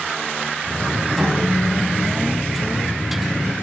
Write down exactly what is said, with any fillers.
(no speech)